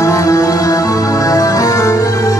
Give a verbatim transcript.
(no speech)